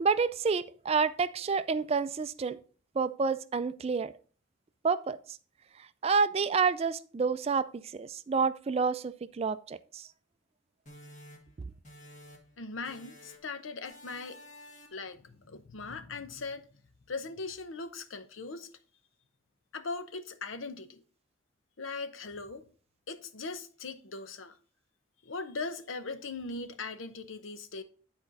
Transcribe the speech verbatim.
But it said uh, texture inconsistent, purpose unclear. Purpose. Uh, they are just dosa pieces, not philosophical objects. And mine started at my like upma and said, presentation looks confused about its identity. Like, hello, it's just thick dosa. What does everything need identity these days?